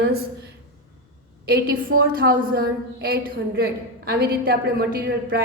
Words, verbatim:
Eighty four thousand eight hundred. આવી રીતે આપણે મટીરિયલ પ્રાઇસ